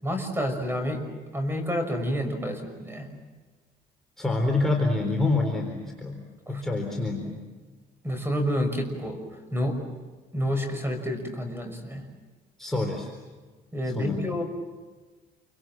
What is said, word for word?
マスターズでアメ、アメリカだとにねんとかですもんね。そう、アメリカだとにねん、日本もにねんなんですけど、こっちはいちねんで。その分結構の濃縮されてるって感じなんですね。そうです。えー、勉強